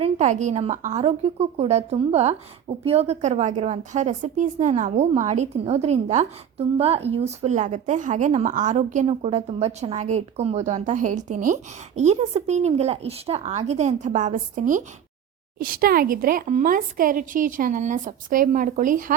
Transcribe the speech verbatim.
ಡಿಫ್ರೆಂಟಾಗಿ ನಮ್ಮ ಆರೋಗ್ಯಕ್ಕೂ ಕೂಡ ತುಂಬ ಉಪಯೋಗಕರವಾಗಿರುವಂತಹ ರೆಸಿಪೀಸ್ನ ನಾವು ಮಾಡಿ ತಿನ್ನೋದ್ರಿಂದ ತುಂಬ ಯೂಸ್ಫುಲ್ ಆಗುತ್ತೆ. ಹಾಗೆ ನಮ್ಮ ಆರೋಗ್ಯನೂ ಕೂಡ ತುಂಬ ಚೆನ್ನಾಗಿ ಇಟ್ಕೊಬೋದು ಅಂತ ಹೇಳ್ತೀನಿ. ಈ ರೆಸಿಪಿ ನಿಮಗೆಲ್ಲ ಇಷ್ಟ ಆಗಿದೆ ಅಂತ ಭಾವಿಸ್ತೀನಿ. ಇಷ್ಟ ಆಗಿದ್ದರೆ ಅಮ್ಮಾಸ್ ಕೈ ರುಚಿ ಚಾನಲ್ನ ಸಬ್ಸ್ಕ್ರೈಬ್ ಮಾಡ್ಕೊಳ್ಳಿ.